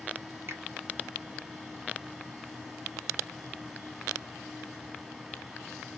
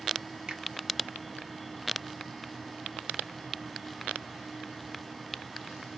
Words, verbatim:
(no speech)